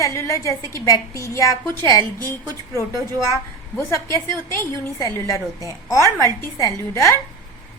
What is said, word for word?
Cellular जैसे कि bacteria, कुछ एल्गी, कुछ प्रोटोजोआ, वो सब कैसे होते हैं? यूनिसेल्युलर होते हैं। और मल्टी सेल्युलर